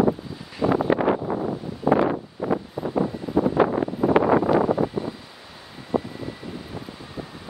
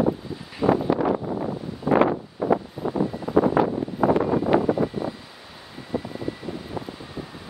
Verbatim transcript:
(no speech)